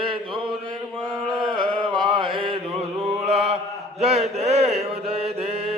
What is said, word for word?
निर्मल वाहे धुला जय देव जय देव।